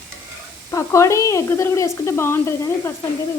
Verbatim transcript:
pakodi egg దొర కూడా వేసుకుంటే బాగుంటుంది కానీ ప్రస్తుతానికి